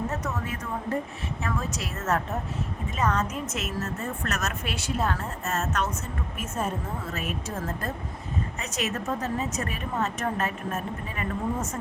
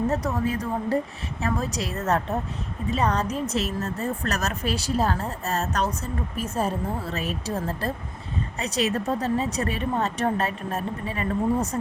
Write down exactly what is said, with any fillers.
എന്ന് തോന്നിയത് കൊണ്ട് ഞാൻ പോയി ചെയ്തതാട്ടോ. ഇതിൽ ആദ്യം ചെയ്യുന്നത് ഫ്ലവർ ഫേഷ്യലാണ്. തൗസൻഡ് റുപ്പീസായിരുന്നു റേറ്റ് വന്നിട്ട്. അത് ചെയ്തപ്പോൾ തന്നെ ചെറിയൊരു മാറ്റം ഉണ്ടായിട്ടുണ്ടായിരുന്നു. പിന്നെ രണ്ട് മൂന്ന് ദിവസം